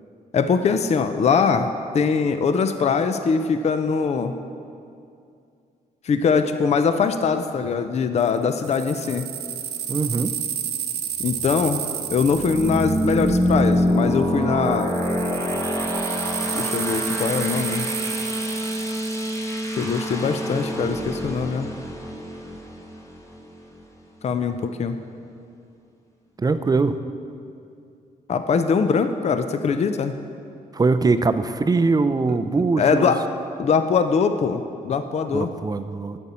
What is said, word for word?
É porque assim, ó, lá tem outras praias que fica no fica tipo mais afastadas, tá ligado? De, da, da cidade em si. Uhum. Então, eu não fui nas melhores praias, mas eu fui na. Deixa eu ver aqui qual é o nome. Eu gostei bastante, cara. Esqueci o nome, ó. Calma aí um pouquinho. Tranquilo. Rapaz, deu um branco, cara. Você acredita? Foi o quê? Cabo Frio, Búzios? É do, A- do Arpoador, pô. Do Arpoador. Pô,